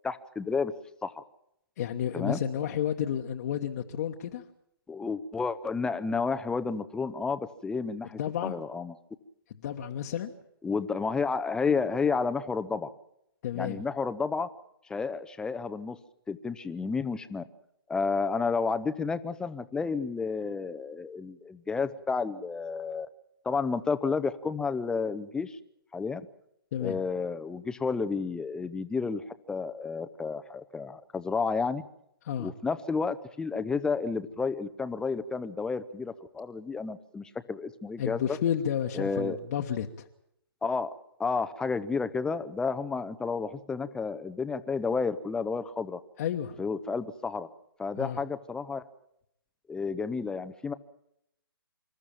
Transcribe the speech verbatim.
تحت اسكندريه بس في الصحراء. يعني تمام؟ مثلا نواحي وادي وادي النطرون كده، ونواحي وادي النطرون اه بس ايه من ناحيه القاهره. اه مظبوط. الضبعه مثلا، والض... ما هي هي هي على محور الضبعه. تمام. يعني محور الضبعه شايق شايقها بالنص، تمشي يمين وشمال. آه انا لو عديت هناك مثلا هتلاقي الجهاز بتاع طبعا المنطقه كلها بيحكمها الجيش حاليا. تمام. آه والجيش هو اللي بي بيدير الحته آه كزراعه يعني. آه. وفي نفس الوقت في الاجهزه اللي بتري اللي بتعمل ري، اللي بتعمل دوائر كبيره في الارض دي، انا بس مش فاكر اسمه ايه الجهاز ده. البوشفيل ده شايف بافلت. اه اه حاجه كبيره كده. ده هم انت لو لاحظت هناك الدنيا هتلاقي دوائر كلها دوائر خضراء. ايوه. في, في قلب الصحراء. فده آه. حاجه بصراحه جميله يعني. في